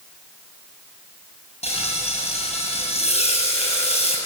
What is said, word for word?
(no speech)